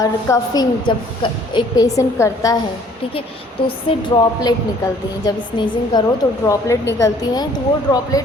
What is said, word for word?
और कफिंग जब एक पेशेंट करता है, ठीक है, तो उससे ड्रॉपलेट निकलती हैं। जब स्नीजिंग करो तो ड्रॉपलेट निकलती हैं, तो वो ड्रॉपलेट